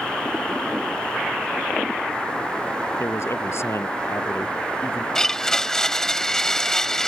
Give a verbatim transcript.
There was every sign of poverty, even